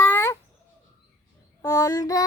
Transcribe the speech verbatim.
ഒന്ന്